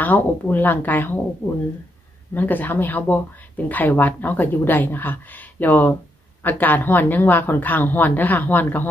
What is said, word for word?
เฮาอบอุ่นร่างกายเฮาอบอุ่นมันก็จะทำให้เฮาบ่เป็นไข้หวัดเฮาก็อยู่ได้นะคะแล้วอากาศร้อนยังว่าค่อนข้างร้อนเด้อค่ะร้อนก็